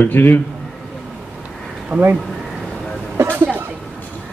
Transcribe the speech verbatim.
Continue. Online.